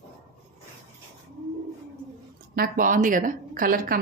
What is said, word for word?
నాకు బాగుంది కదా కలర్.